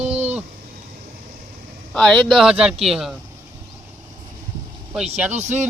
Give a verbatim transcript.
આ એ દસ હજાર કે હ પૈસા તો શું